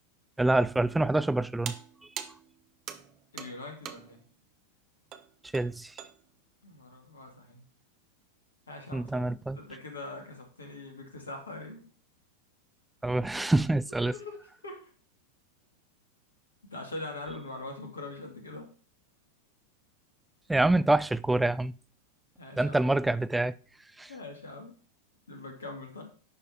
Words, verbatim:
لا، الف- ألفين وحداشر برشلونة. اليونايتد ولا ايه؟ تشيلسي. اه صحيح. عايش على انت المعلومات. مال انت كده كسبتني باكتساح تقريبا. طب اسأل اسأل. ده عشان يعني اقول ان معلوماتي في الكوره مش قد كده. يا عم انت وحش الكورة يا عم. ده ماشي يا انت عم. المرجع بتاعي. ماشي يا عم. نبقى نكمل طيب.